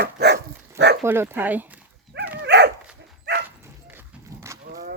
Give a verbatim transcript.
พอรถไถ